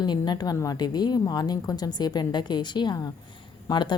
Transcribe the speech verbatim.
నిన్నట్టు అనమాట ఇవి. మార్నింగ్ కొంచెం సేపు ఎండకేసి మడత